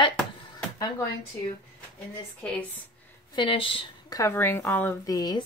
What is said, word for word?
I'm going to, in this case, finish covering all of these.